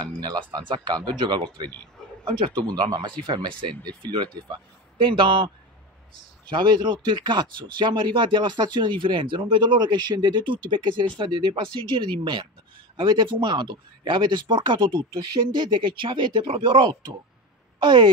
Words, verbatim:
nella stanza accanto e gioca col trenino. A un certo punto la mamma si ferma e sente il figlioletto che fa: Tentò, ci avete rotto il cazzo, siamo arrivati alla stazione di Firenze, non vedo l'ora che scendete tutti perché siete stati dei passeggeri di merda, avete fumato e avete sporcato tutto, scendete che ci avete proprio rotto. Ehi!